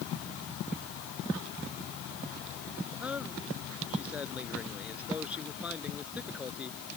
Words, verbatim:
Um, she said lingeringly, as though she were finding with difficulty